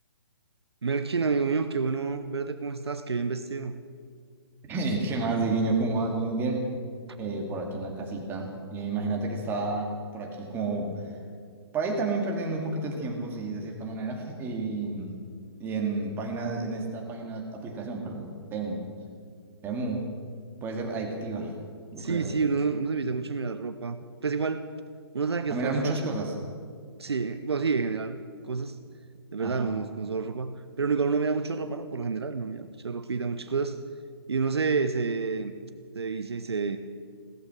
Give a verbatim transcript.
Melkin, amigo mío, qué bueno verte, ¿cómo estás? Qué bien vestido. ¿Qué más, Diguiño? ¿Cómo vas? Bien, bien. Eh, por aquí en la casita. Eh, imagínate que estaba por aquí como... Por ahí también perdiendo un poquito el tiempo, sí, de cierta manera. Y, y en página, en esta página, aplicación, perdón, Temu. Temu puede ser adictiva, yo Sí, sí, creo. uno no se viste mucho mirar ropa. Pues igual, uno sabe que A es mirar fast muchas fashion. cosas. Sí, bueno, sí, en general, cosas, de verdad, no, no, Ajá. no solo ropa. Pero igual uno mira mucho ropa, ¿no? Por lo general, uno mira mucha ropita, muchas cosas. Y uno se, se, se dice y se,